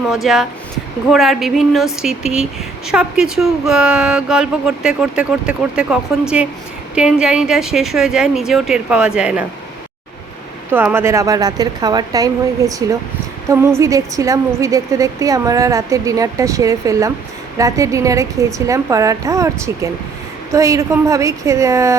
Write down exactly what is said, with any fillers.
মজা, ঘোরার বিভিন্ন স্মৃতি সব কিছু গল্প করতে করতে করতে করতে কখন যে ট্রেন জার্নিটা শেষ হয়ে যায় নিজেও টের পাওয়া যায় না। তো আমাদের আবার রাতের খাওয়ার টাইম হয়ে গেছিলো, তো মুভি দেখছিলাম। মুভি দেখতে দেখতেই আমরা রাতের ডিনারটা সেরে ফেললাম। রাতের ডিনারে খেয়েছিলাম পরাঠা আর চিকেন। তো এইরকমভাবেই খেয়ে